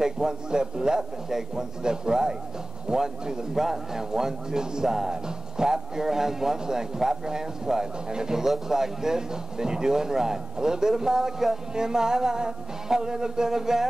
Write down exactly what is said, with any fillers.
Take one step left and take one step right. One to the front and one to the side. Clap your hands once and then clap your hands twice. And if it looks like this, then you're doing right. A little bit of Monica in my life. A little bit of